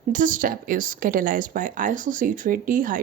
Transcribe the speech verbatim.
This step is catalyzed by isocitrate dehydrogenase